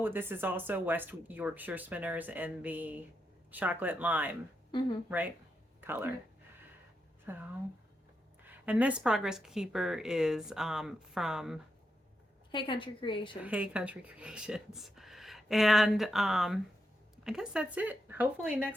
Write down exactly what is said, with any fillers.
This is also West Yorkshire Spinners in the chocolate lime, mm-hmm. right, color. Mm-hmm. So, and this Progress Keeper is um, from Hey Country Creations. Hey Country Creations. And um, I guess that's it. Hopefully next